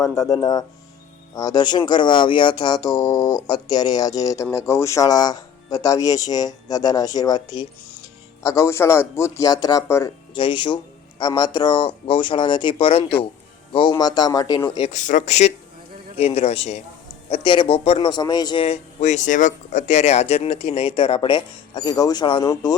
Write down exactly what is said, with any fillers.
દાદાના દર્શન કરવા આવ્યા હતા, તો અત્યારે આજે તમને ગૌશાળા બતાવીએ છીએ દાદાના આશીર્વાદથી. આ ગૌશાળા અદ્ભુત યાત્રા પર જઈશું. આ માત્ર ગૌશાળા નથી, પરંતુ ગૌ માતા માટેનું એક સુરક્ષિત કેન્દ્ર છે. અત્યારે બપોરનો સમય છે, કોઈ સેવક અત્યારે હાજર નથી, નહીંતર આપણે આખી ગૌશાળાનું ટૂર